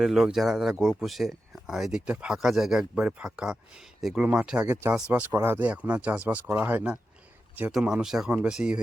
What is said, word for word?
লোক যারা যারা গরু পোষে, আর এদিকটা ফাঁকা জায়গা, একবারে ফাঁকা। এগুলো মাঠে আগে চাষবাস করা হতো, এখন আর চাষবাস করা হয় না, যেহেতু মানুষ এখন বেশি